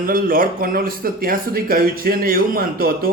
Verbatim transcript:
general lord કોર્નવાલિસ તો ત્યાં સુધી કહ્યું છે અને એવું માનતો હતો